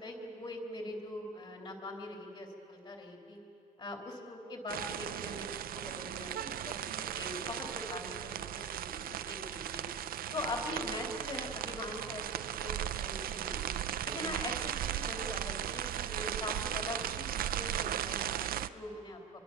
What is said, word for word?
एक वो एक मेरी जो अ, नाकामी रही थी, असफलता रही थी अ, उस के बाद से देखिए मैंने इसको बदलने की कोशिश की, बहुत प्रकार से मैंने कोशिश की। तो अभी मैं जो है अभिमान है उसको नहीं हूँ। लेकिन मैं ऐसी चीज़ नहीं कर सकती कि काफ़ी ज़्यादा उसी चीज़ को जो मैं अपने आप को